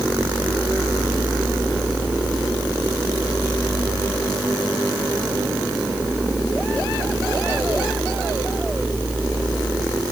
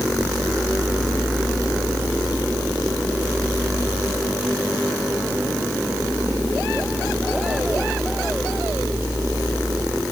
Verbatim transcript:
(no speech)